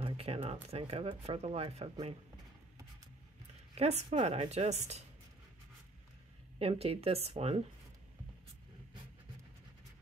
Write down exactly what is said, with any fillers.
I cannot think of it for the life of me. Guess what? I just emptied this one.